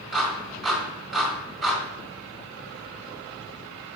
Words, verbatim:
(no speech)